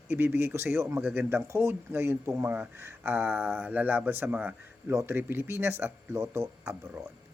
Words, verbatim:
ibibigay ko sa iyo ang magagandang code ngayon pong mga uh, lalaban sa mga Lottery Pilipinas at Lotto Abroad.